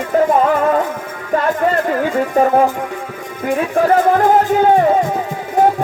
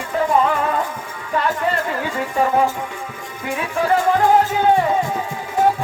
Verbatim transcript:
তাকে বিতর্ম পীড়িত বড় দিলে